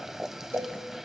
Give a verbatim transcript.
(no speech)